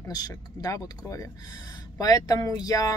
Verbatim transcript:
пятнышек, да, вот крови. Поэтому я